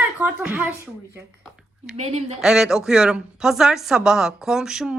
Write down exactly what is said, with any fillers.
Kartal her şey uyuyacak. Benim de. Evet okuyorum. Pazar sabaha komşum